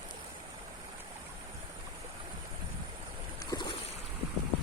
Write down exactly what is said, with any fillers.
(no speech)